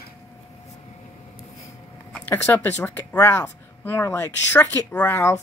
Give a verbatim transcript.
Next up is Wreck-It Ralph. More like Shrek-It Ralph.